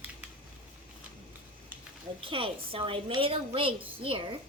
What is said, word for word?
Okay, so I made a wig here.